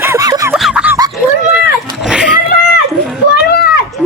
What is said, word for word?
One more! One more! One more!